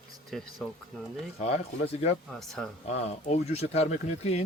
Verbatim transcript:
استحساق کننده. های خلاصی گپ. اثر. آه او جوش تر میکنید که این